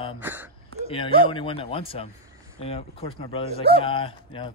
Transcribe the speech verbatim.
Um, you know, you only won that once some. And of course, my brother's like, nah, you know,